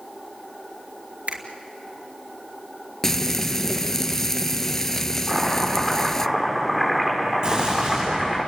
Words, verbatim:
(no speech)